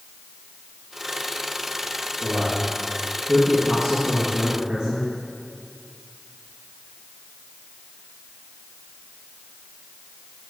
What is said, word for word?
Wow. Would the apostles have done in prison?